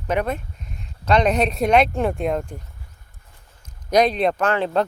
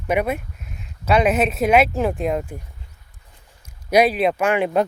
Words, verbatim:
બરાબર. કાલે હરખી લાઈટ નહોતી આવતી. જઈ લ્યો પાણી બગ